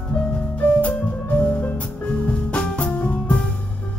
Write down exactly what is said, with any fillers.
(no speech)